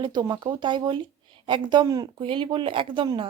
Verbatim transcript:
বলে তোমাকেও তাই বলি? একদম, কুহেলি বলল একদম না,